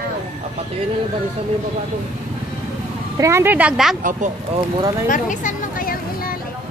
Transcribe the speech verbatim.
Apatuin na yung barisan mo yung baba doon. three hundred dagdag? Opo, oh, mura na yun. Barnisan mo kaya ang ilalim.